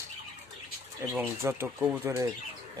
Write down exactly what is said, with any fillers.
এবং যত কবুতরের